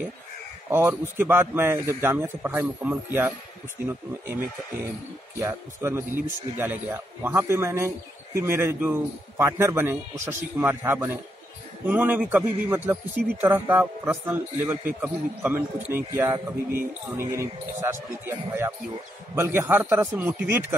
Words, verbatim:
और उसके बाद मैं जब जामिया से पढ़ाई मुकम्मल किया, कुछ दिनों में एम ए किया, उसके बाद मैं दिल्ली विश्वविद्यालय गया। वहाँ पे मैंने फिर मेरे जो पार्टनर बने वो शशि कुमार झा बने। उन्होंने भी कभी भी मतलब किसी भी तरह का पर्सनल लेवल पे कभी भी कमेंट कुछ नहीं किया, कभी भी उन्होंने ये नहीं एहसास नहीं किया कि भाई आप ये हो, बल्कि हर तरह से मोटिवेट कर